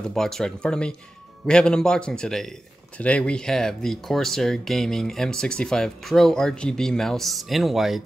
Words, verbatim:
The box right in front of me. We have an unboxing today. Today we have the Corsair Gaming M sixty-five Pro R G B mouse in white